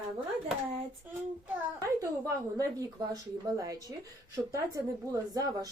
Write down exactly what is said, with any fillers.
Молодець. Дайте увагу на вік вашої малечі, щоб таця не була за важкою.